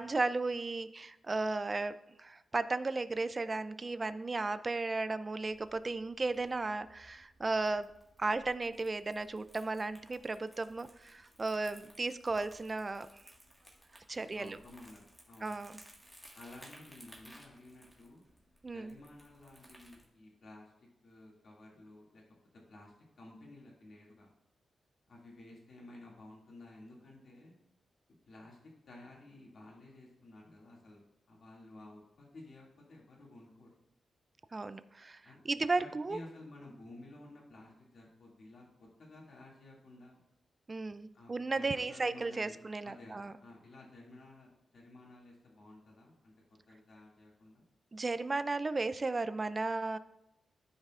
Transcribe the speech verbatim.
పంజాలు ఈ ఆహ్, పతంగులు ఎగరేసేయడానికి ఇవన్నీ ఆపేయడము, లేకపోతే ఇంకేదైనా ఆహ్, ఆల్టర్‌నేటివ్ ఏదైనా చూడటం అలాంటివి ప్రభుత్వము ఆహ్, తీసుకోవాల్సిన చర్యలు. అవసరమున్నది. ఆ! అవును. అలానే మీరిందాక అడిగినట్టు హ్మ్. జరిమానాలు లాంటివి ఈ ప్లాస్టిక్ కవర్లు లేకపోతే ప్లాస్టిక్ కంపెనీలకి నేరుగా అవి వేస్తే ఏమైనా బావుంటుందా? ఎందుకంటే ఈ ప్లాస్టిక్ తయారీ వాళ్ళే జేస్తున్నారు గదా! అసలు ఆహ్, వాళ్ళు ఆ ఉత్పత్తి జేయకపోతే ఎవరు గొనుక్కోరు. అవును. ఆ! ఇదివరకు ఎప్పటికి అసలు మన భూమిలో ఉన్న ప్లాస్టిక్ సరిపోద్ది. ఇలా కొత్తగా తయారు చేయకుండా హ్మ్. ఆ! ఉన్నదే పెట్రోలియం రీసైకిల్ ఆయిల్ చేసుకునేలా. అదే. ఆ! అదే. ఆ! ఇలా జరిమినాల జరిమానాలేస్తే బావుంటదా? అంటే కొత్తవి తయారు జేయకుండా? జరిమానాలు వేసేవారు. మన